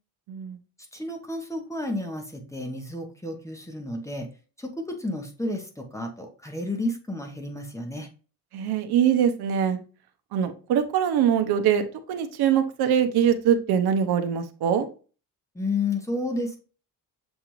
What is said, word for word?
うん、土の乾燥具合に合わせて水を供給するので、植物のストレスとか、あと枯れるリスクも減りますよね。ええ、いいですね。あの、これからの農業で特に注目される技術って何がありますか？うーん、そうです